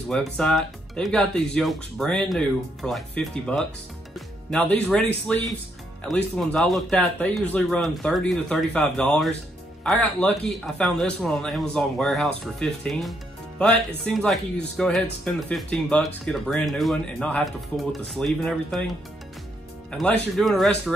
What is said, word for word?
website. They've got these yokes brand new for like fifty bucks. Now these ready sleeves, at least the ones I looked at, they usually run thirty to thirty-five dollars. I got lucky, I found this one on Amazon Warehouse for fifteen. But it seems like you can just go ahead and spend the fifteen bucks, get a brand new one, and not have to fool with the sleeve and everything. Unless you're doing a restoration